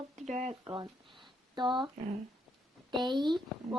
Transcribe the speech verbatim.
Dragon. The mm. day mm.